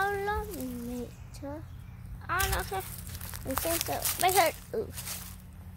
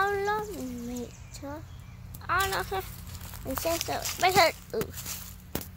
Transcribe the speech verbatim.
love me too. I don't know if it says so. Because ooh.